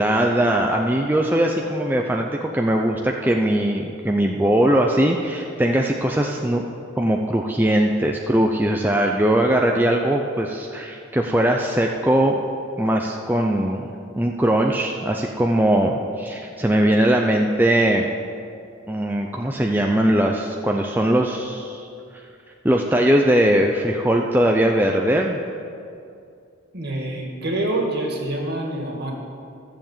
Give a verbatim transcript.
Nada, a mí yo soy así como medio fanático que me gusta que mi, que mi bol o así tenga así cosas nu- como crujientes, crujis, o sea, yo agarraría algo pues que fuera seco más con un crunch, así como se me viene a la mente, mm, ¿cómo se llaman las, cuando son los, los tallos de frijol todavía verde? Eh, creo que se llaman edamame.